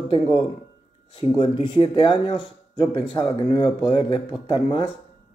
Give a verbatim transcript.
Tengo cincuenta y siete años, yo pensaba que no iba a poder despostar más